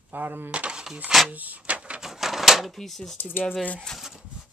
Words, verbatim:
bottom pieces, all the pieces together.